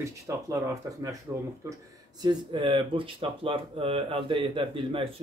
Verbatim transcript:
Kitablar artıq nəşr olunubdur. Siz e, bu kitablar e, əldə edə bilmək üçün